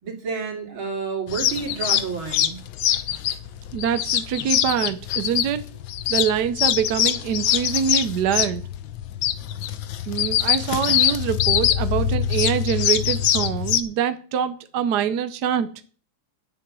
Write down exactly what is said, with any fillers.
But then, uh, where do you draw the line? That's the tricky part, isn't it? The lines are becoming increasingly blurred. Mm, I saw a news report about an A I generated song that topped a minor chart.